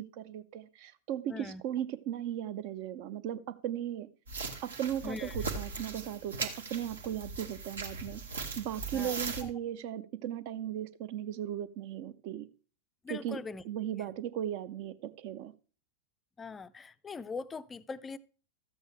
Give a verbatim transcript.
कर लेते हैं, तो भी हुँ। किसको ही कितना ही याद रह जाएगा। मतलब अपने अपनों का तो हुँ। होता है, अपनों का साथ होता है, अपने आप को याद भी करते हैं बाद में। बाकी हाँ। लोगों के लिए शायद इतना टाइम वेस्ट करने की ज़रूरत नहीं होती, क्योंकि बिल्कुल भी नहीं वही है। बात है कि कोई याद नहीं रखेगा। हाँ, नहीं वो तो पीपल प्लीज़